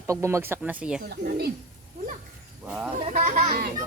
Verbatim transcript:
Pag bumagsak na siya. Tulak natin. Tulak. Wow.